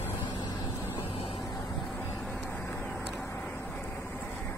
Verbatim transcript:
(no speech)